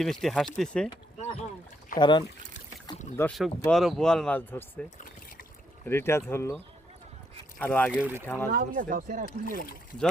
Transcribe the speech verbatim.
মিষ্টি হাসতেছে কারণ দর্শক বড় বোয়াল মাছ ধরছে, রিঠা ধরলো, আরো আগেও রিঠা মাছ ধরছে।